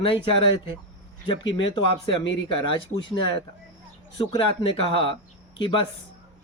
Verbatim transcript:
नहीं चाह रहे थे, जबकि मैं तो आपसे अमीरी का राज पूछने आया था। सुकरात ने कहा कि बस